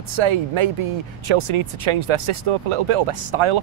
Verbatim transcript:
I'd say maybe Chelsea need to change their system up a little bit, or their style up